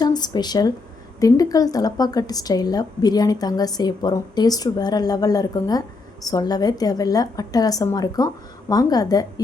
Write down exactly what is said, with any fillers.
Special Dindigul Thalappakatti ஸ்டைலில் பிரியாணி தாங்க செய்ய போகிறோம். டேஸ்ட்டு வேறு லெவலில் இருக்குங்க, சொல்லவே தேவையில்லை, அட்டகாசமாக இருக்கும். வாங்க அதை